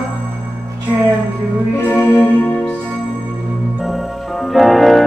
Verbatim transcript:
Can you read?